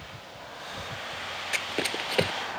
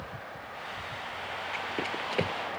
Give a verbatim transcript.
(no speech)